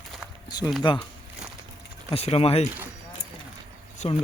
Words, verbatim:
सुद्धा आश्रम आहे. सोंड